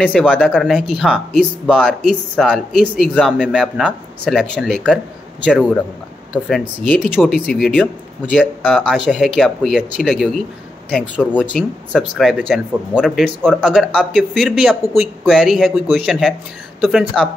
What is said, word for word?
से वादा करना है कि हाँ इस बार इस साल इस एग्ज़ाम में मैं अपना सिलेक्शन लेकर ज़रूर रहूँगा। तो फ्रेंड्स ये थी छोटी सी वीडियो, मुझे आशा है कि आपको ये अच्छी लगी होगी। Thanks for watching, subscribe the channel for more updates. और अगर आपके फिर भी आपको कोई क्वेरी है, कोई क्वेश्चन है, तो फ्रेंड्स आप